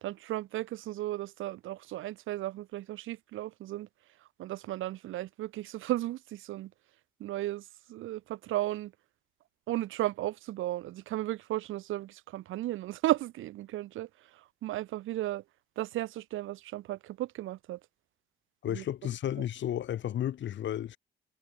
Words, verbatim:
dann Trump weg ist und so, dass da auch so ein, zwei Sachen vielleicht auch schief gelaufen sind und dass man dann vielleicht wirklich so versucht, sich so ein neues äh, Vertrauen ohne Trump aufzubauen. Also ich kann mir wirklich vorstellen, dass es da wirklich so Kampagnen und sowas geben könnte, um einfach wieder das herzustellen, was Trump halt kaputt gemacht hat. Aber ich glaube, das ist halt nicht so einfach möglich, weil